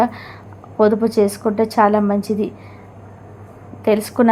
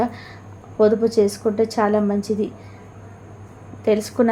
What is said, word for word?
పొదుపు చేసుకుంటే చాలా మంచిది తెలుసుకున్న